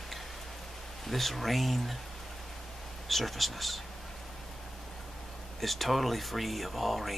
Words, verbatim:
This rain surfaceness is totally free of all rain.